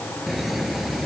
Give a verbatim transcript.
(no speech)